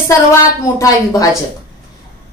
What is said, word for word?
सर्वात मोठा विभाजक.